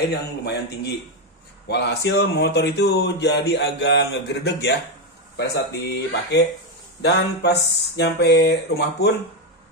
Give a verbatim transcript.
yang lumayan tinggi. Walhasil motor itu jadi agak ngegerdeg ya pada saat dipakai. Dan pas nyampe rumah pun